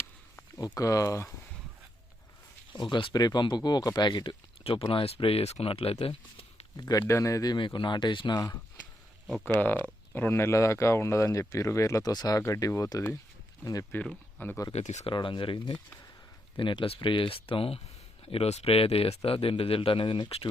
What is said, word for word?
ఒక ఒక స్ప్రే పంపుకు ఒక ప్యాకెట్ చొప్పున స్ప్రే చేసుకున్నట్లయితే గడ్డి అనేది మీకు నాటేసిన ఒక రెండు నెలల దాకా ఉండదని చెప్పారు. వేర్లతో సహా గడ్డి పోతుంది అని చెప్పారు. అందుకొరకే తీసుకురావడం జరిగింది. దీన్ని ఎట్లా స్ప్రే చేస్తాము ఈరోజు స్ప్రే అయితే చేస్తా. దీని రిజల్ట్ అనేది నెక్స్ట్